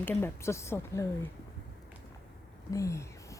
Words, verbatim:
กันแบบสดๆเลยนี่